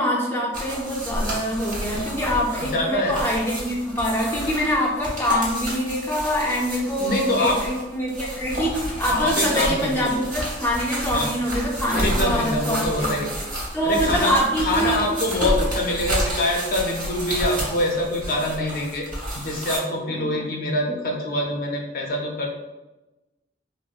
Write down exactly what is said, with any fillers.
पाँच लाख पे बहुत ज़्यादा हो गया, क्योंकि आप एक मेरे को आइडिया नहीं पा रहा, क्योंकि मैंने आपका काम भी नहीं देखा एंड मेरे को नहीं तो आप कि आप लोग पता है पंजाब में खाने के शौकीन होते तो खाने तो मतलब आपकी खाना आपको बहुत अच्छा मिलेगा, शिकायत का बिल्कुल भी आपको ऐसा कोई कारण नहीं देंगे जिससे आपको फील होए कि मेरा खर्च हुआ, जो मैंने पैसा तो खर्च